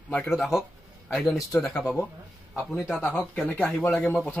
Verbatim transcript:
মাৰ্কেটত আহক আহিলে নিশ্চয় দেখা পাব আপুনি তাত আহক কেনেকৈ আহিব লাগে মই